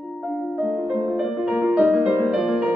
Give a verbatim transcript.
(no speech)